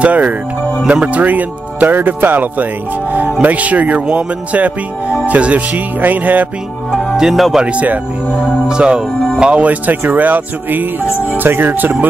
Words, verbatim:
Third, number three and third and final thing, make sure your woman's happy, because if she ain't happy, then nobody's happy. So always take her out to eat, take her to the movie.